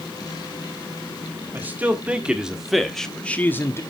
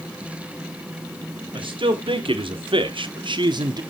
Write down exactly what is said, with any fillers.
I still think it is a fish, but she is in